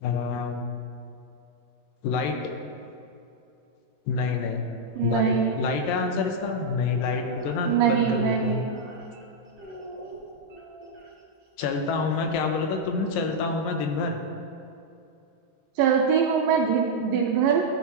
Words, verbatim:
light नहीं नहीं light light है आंसर इसका नहीं लाइट तो ना नहीं नहीं चलता हूँ मैं क्या बोला था तुमने चलता हूँ मैं दिन भर चलती हूँ मैं दिन दिन भर